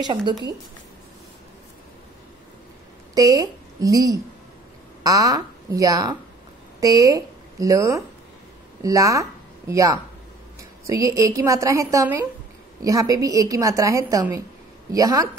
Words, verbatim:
शब्दों की ते ली, आ या, ते ल, ला या। सो ये एक ही मात्रा है त में, यहाँ पे भी एक ही मात्रा है त में। यहाँ